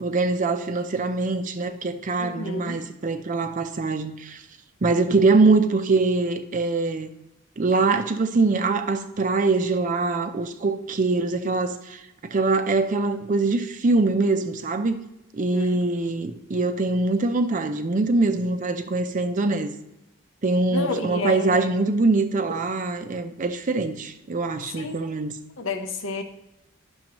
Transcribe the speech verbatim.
organizado financeiramente, né? Porque é caro Uhum. demais para ir para lá a passagem. Mas eu queria muito, porque é, lá, tipo assim, a- as praias de lá, os coqueiros, aquelas, aquela, é aquela coisa de filme mesmo, sabe? Uhum. E, e eu tenho muita vontade, muita mesmo vontade de conhecer a Indonésia. Tem um- Não, e uma paisagem é. muito bonita lá, é, é diferente, eu acho, né, pelo Sim, menos. deve ser.